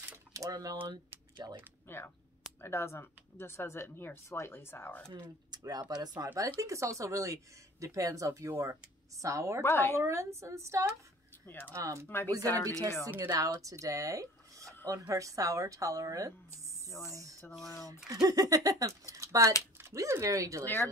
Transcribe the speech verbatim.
watermelon jelly. Yeah, it doesn't. It just says it in here, slightly sour. Mm. Yeah, but it's not. But I think it's also really depends of your sour right. tolerance and stuff. Yeah. Um, Might be we're going to be testing you. it out today on her sour tolerance. Mm, joy to the world. But these are very delicious. They're